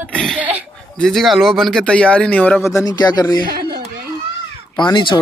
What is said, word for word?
जीजी का हलवा बन के तैयार ही नहीं हो रहा, पता नहीं क्या कर रही है। पानी छोड़